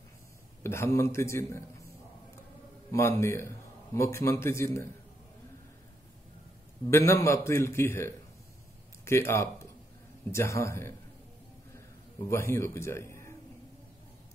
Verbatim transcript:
प्रधानमंत्री जी ने, माननीय मुख्यमंत्री जी ने विनम्र अपील की है कि आप जहां हैं वहीं रुक जाइए।